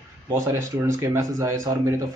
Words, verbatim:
बहुत सारे स्टूडेंट्स के मैसेज आए, सर मेरे तो